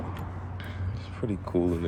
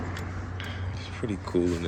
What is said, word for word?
It's pretty cool in there.